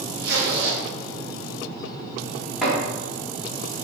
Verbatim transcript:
(no speech)